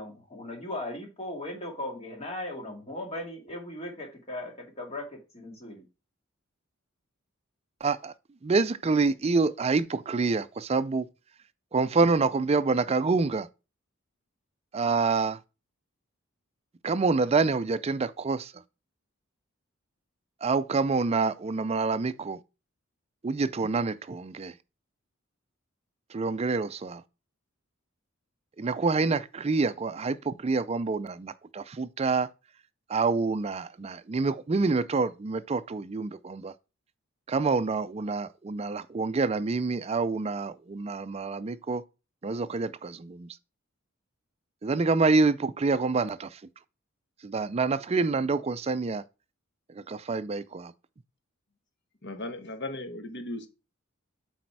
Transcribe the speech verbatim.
unajua alipo, uende ukaongea naye, unamuomba. Yani hebu iweke katika katika brackets nzuri. Uh, basically hiyo haipo clear kwa sababu kwa mfano nakwambia bwana Kagunga, uh, kama unadhani hujatenda kosa au kama una una malalamiko, uje tuonane tuongee. Tuliongelea hilo swala. Inakuwa haina clear, kwa haipo clear kwamba una nakutafuta au na, na nime, mimi nimetoa nimetoa tu ujumbe kwamba kama una una una la kuongea na mimi au una una malalamiko, unaweza ukaja tukazungumza. Sidhani kama hiyo ipo clear kwamba anatafutwa. Sidhani, na nafikiri na ndio concern ya kaka Fiber iko hapo. Nadhani nadhani ulibidi